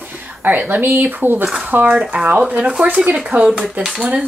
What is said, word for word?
All right, let me pull the card out. And of course you get a code with this one as